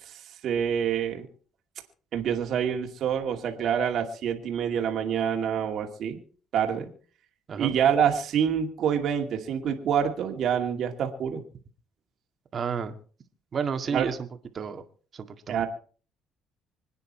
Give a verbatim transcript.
se empieza a salir el sol o se aclara a las siete y media de la mañana o así, tarde. Ajá. Y ya a las cinco y veinte, cinco y cuarto, ya, ya está oscuro. Ah, bueno, sí, Al- es un poquito, es un poquito. Ya,